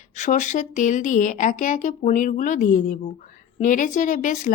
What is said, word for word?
সর্ষের তেল দিয়ে একে একে পনিরগুলো দিয়ে দেব। নেড়ে চেড়ে বেশ